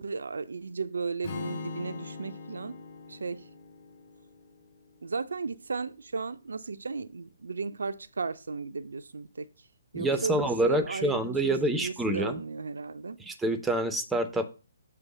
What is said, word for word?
Ya, iyice böyle dibine düşmek falan şey. Zaten gitsen şu an nasıl gideceksin? Green Card çıkarsa mı gidebiliyorsun bir tek? Yoksa Yasal olarak şu anda ya da iş vizesi de kuracaksın. alınıyor herhalde. İşte bir tane startup